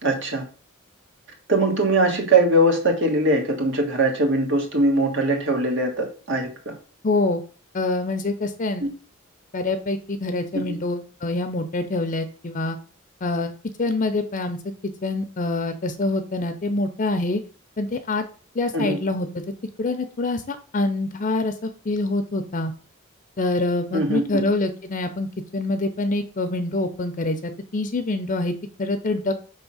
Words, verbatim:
अच्छा. तर मग तुम्ही अशी काही व्यवस्था केलेली आहे का? तुमच्या घराच्या विंडोज तुम्ही मोठ्याल्या ठेवलेल्या आहेत आहेत का? हो. अ, म्हणजे कसं आहे ना, हं. बऱ्यापैकी घराच्या हं, हं. विंडो अ, ह्या मोठ्या ठेवल्यात किंवा अ, किचनमध्ये पण आमचं किचन अ, तसं होतं ना, ते मोठं आहे, पण ते आतल्या हं, हं. साईडला होतं. तर तिकडं ना थोडा असा अंधार असा फील होत होता. तर अ, हं, मग मी हं, हं. ठरवलं, की नाही आपण किचनमध्ये पण एक विंडो ओपन करायचा. तर ती जी विंडो आहे, ती खरं तर डक